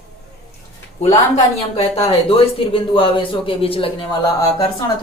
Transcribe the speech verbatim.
coulomb का नियम कहता है दो स्थिर बिंदु आवेशों के बीच लगने वाला आकर्षण